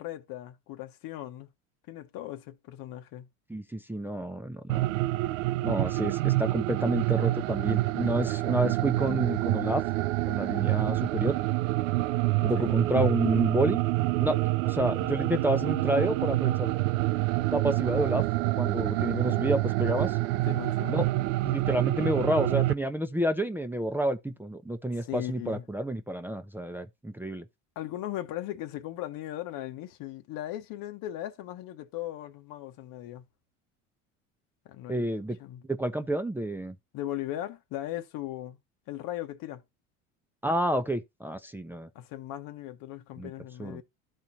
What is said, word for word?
reta, curación. Tiene todo ese personaje. Sí, sí, sí, no, no, no. No, sí, es- está completamente roto también. Una vez, una vez fui con, con Olaf, con la línea superior, me tocó contra un boli. No, o sea, yo le intentaba hacer un tradeo para aprovechar la pasiva de Olaf. Cuando tenía menos vida, pues pegabas. Simón, No, Simón. literalmente me borraba. O sea, tenía menos vida yo y me, me borraba el tipo. No, no tenía espacio ni para Sí. curarme ni para nada. O sea, era increíble. Algunos me parece que se compran Nieve de Oro al inicio y la E simplemente la E hace más daño que todos los magos en medio. O sea, no hay Eh, ¿de, chance. de cuál campeón? De. De Bolivar, la E es su... el rayo que tira. Ah, ok. Ah, sí, no. Hace más daño que todos los Completamente campeones en absurdo. medio.